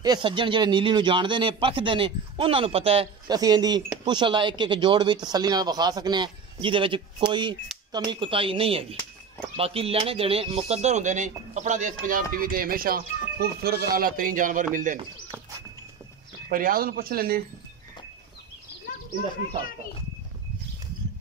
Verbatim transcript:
ਇਹ ਸੱਜਣ ਜਿਹੜੇ ਨੀਲੀ ਨੂੰ ਜਾਣਦੇ ਨੇ ਪਰਖਦੇ ਨੇ ਉਹਨਾਂ ਨੂੰ ਪਤਾ ਹੈ ਕਿ ਅਸੀਂ ਇਹਦੀ ਪੁੱਛਲ ਦਾ ਇੱਕ ਇੱਕ ਜੋੜ ਵੀ ਤਸੱਲੀ ਨਾਲ ਵਿਖਾ ਸਕਨੇ ਹਾਂ ਜਿਹਦੇ ਵਿੱਚ ਕੋਈ ਕਮੀ ਕੁਤਾਈ ਨਹੀਂ ਹੈਗੀ। बाकी लेने देने मुकद्दर होंदे ने। अपना देश पंजाब टीवी ते हमेशा खूबसूरत आला तरीन जानवर मिलते हैं। पर याद पूछ लेने